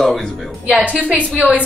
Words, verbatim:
Always available. Yeah, toothpaste we always